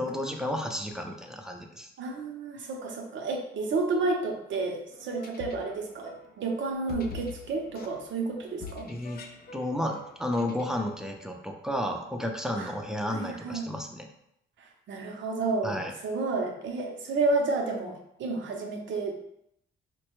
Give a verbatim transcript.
労働時間ははちじかんみたいな感じです。ああ、そっかそっか。え、リゾートバイトって、それ例えばあれですか、旅館の受付とかそういうことですか？えーっと、まあ、あの、ご飯の提供とか、お客さんのお部屋案内とかしてますね。なるほど。はい。すごい。え、それはじゃあでも今始めて